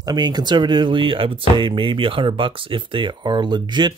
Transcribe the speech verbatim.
I mean, conservatively, I would say maybe a hundred bucks if they are legit.